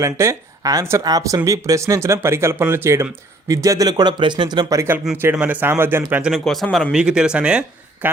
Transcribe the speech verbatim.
అంటే answer option B ప్రశ్నించడం, పరికల్పనలు చేయడం. విద్యార్థులకు కూడా ప్రశ్నించడం, పరికల్పన చేయడం అనే సామర్థ్యాన్ని పెంచడం కోసం మనం మీకు తెలుసనే